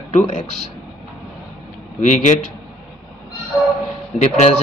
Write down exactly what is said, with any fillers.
to x. We get difference